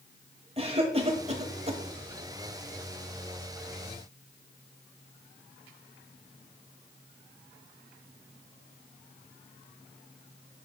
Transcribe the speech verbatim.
(no speech)